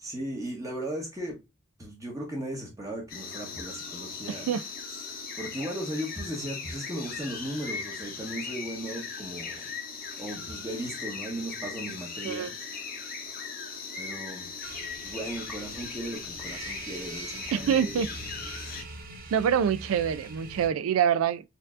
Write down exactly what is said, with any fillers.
Sí, y la verdad es que pues, yo creo que nadie se esperaba que me fuera por la psicología. Porque igual, o sea, yo pues decía, pues es que me gustan los números, o sea, y también soy bueno como, o pues ya he visto, ¿no? Al menos paso mis materias. Pero, bueno, el corazón quiere lo que el corazón quiere de vez en cuando. No, pero muy chévere, muy chévere. Y la verdad,